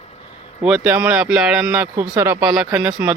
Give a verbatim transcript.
व त्यामुळे आपल्या अळ्यांना खूप सारा पाला खाण्यास मदत